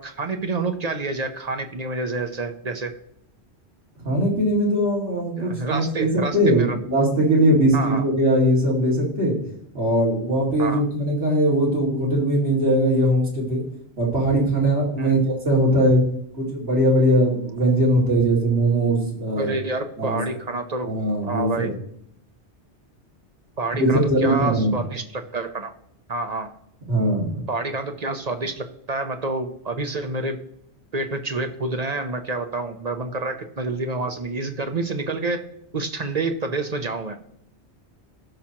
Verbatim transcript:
खाने पीने में हम लोग क्या लिया जाए, खाने पीने में जैसे जैसे जैसे खाने पीने में तो हम कुछ रास्ते ले सकते। रास्ते में। नाश्ते के लिए हाँ बिस्किट हो हाँ गया, ये सब ले सकते। और वहाँ पे जो हाँ। खाने का है वो तो होटल में मिल जाएगा या होम स्टे पे। और पहाड़ी खाना में हम्म। जैसा होता है, कुछ बढ़िया बढ़िया व्यंजन होते हैं जैसे मोमोज, अरे यार राइस, पहाड़ी खाना तो, हाँ वो भाई, सब पहाड़ी ये खाना सब तो क्या जरूर खाना है। स्वादिष्ट लगता है खाना। हाँ हाँ। हाँ। पहाड़ी खाना तो क्या स्वादिष्ट लगता है, मैं तो अभी से मेरे पेट में चूहे कूद रहे हैं, मैं क्या बताऊं, मेरा मन कर रहा है कितना जल्दी मैं वहां से निकल, इस गर्मी से निकल के उस ठंडे प्रदेश में जाऊं मैं।